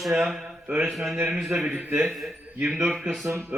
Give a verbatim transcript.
başlayan öğretmenlerimizle birlikte yirmi dört Kasım